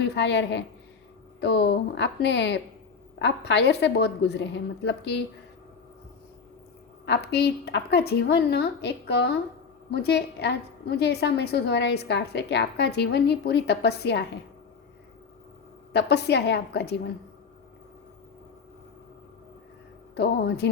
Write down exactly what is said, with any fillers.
Fire है, तो आपने आप फायर से बहुत गुजरे हैं, मतलब कि आपकी आपका जीवन ना एक मुझे आज मुझे ऐसा महसूस हो रहा है इस कार्ड से कि आपका जीवन ही पूरी तपस्या है, तपस्या है आपका जीवन। तो